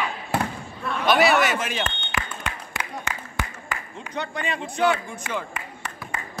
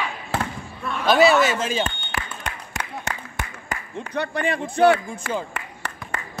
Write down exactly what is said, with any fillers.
away away बढ़िया good shot बनिया good shot good shot